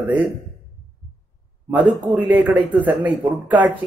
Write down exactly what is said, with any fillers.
மதுக்கூரிலே கிடைத்து சென்னை பொருட்காட்சி